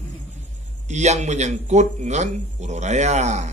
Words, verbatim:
yang menyangkut dengan Puroraya.